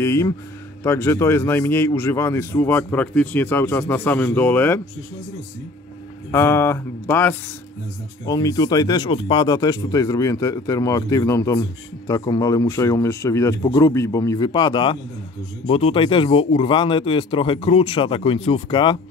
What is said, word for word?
im. Także to jest najmniej używany suwak, praktycznie cały czas na samym dole. A bas, on mi tutaj też odpada, też tutaj zrobiłem te, termoaktywną tą taką, ale muszę ją jeszcze widać pogrubić, bo mi wypada. Bo tutaj też było urwane, to jest trochę krótsza ta końcówka.